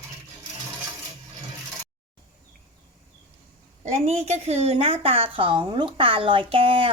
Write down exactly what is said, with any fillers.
และนี่ก็คือหน้าตาของลูกตาลลอยแก้ว